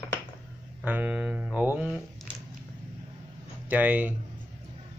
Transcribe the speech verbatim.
ăn uống chay